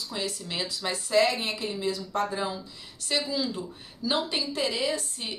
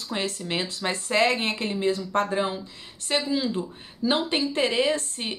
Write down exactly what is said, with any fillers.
conhecimentos, mas seguem aquele mesmo padrão. Segundo, não tem interesse